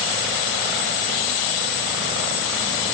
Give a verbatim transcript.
(no speech)